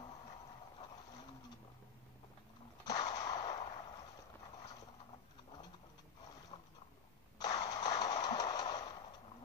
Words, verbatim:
(no speech)